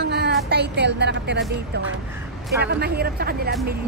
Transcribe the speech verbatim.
Ang uh, title na nakatira dito, pinakamahirap sa kanila, million.